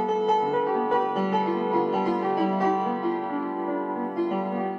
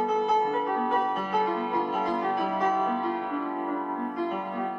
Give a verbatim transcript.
(no speech)